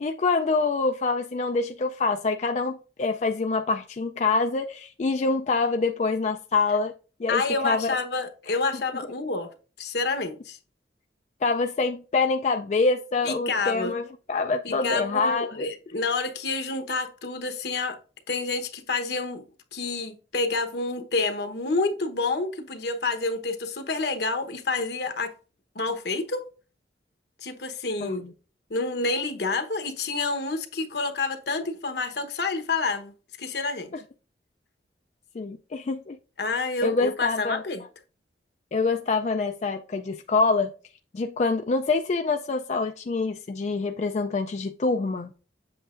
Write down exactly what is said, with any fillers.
E quando falava assim: "Não, deixa que eu faço", aí cada um, eh, fazia uma parte em casa e juntava depois na sala, e aí Ai, eu ficava achava, eu achava o ó, sinceramente. ficava sem pé nem cabeça, o Ficava, tema ficava todo ficava, errado. na hora que ia juntar tudo, assim, a- tem gente que fazia um, que pegava um tema muito bom, que podia fazer um texto super legal e fazia a- mal feito, tipo assim, não nem ligava, e tinha uns que colocava tanta informação que só ele falava, esquecia da gente. Sim. Ah, Eu eu, eu passava gostava aperto. eu gostava nessa época de escola, de quando não sei se na sua sala tinha isso de representante de turma.